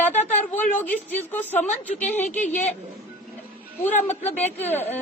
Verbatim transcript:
ज्यादातर वो लोग इस चीज को समझ चुके हैं कि ये पूरा मतलब एक